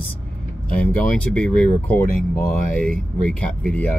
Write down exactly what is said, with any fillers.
I am going to be re-recording my recap video